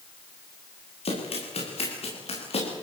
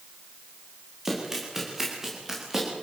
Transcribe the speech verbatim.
(no speech)